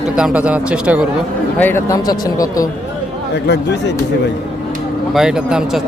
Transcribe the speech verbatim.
একটু দামটা জানার চেষ্টা করবো। ভাই এটার দাম চাচ্ছেন কত? এক লাখ দুই চাইতেছি ভাই। ভাই এটার দাম চাচ্ছেন